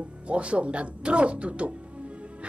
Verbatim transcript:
kosong dan terus tutup.